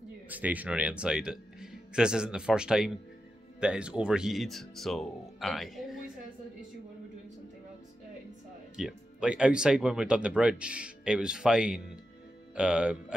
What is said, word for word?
station on the inside. Because this isn't the first time that it's overheated, so aye. It always has that issue when we're doing something else uh, inside. Yeah, like outside when we've done the bridge, it was fine. Um,